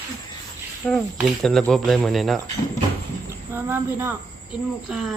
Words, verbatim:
กินเต็มระบบเลยเหมือนเนี่ยเนาะมามาพี่น้องกินหมูกระ